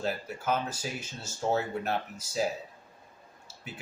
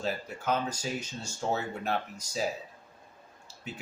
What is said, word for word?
that the conversation and story would not be said.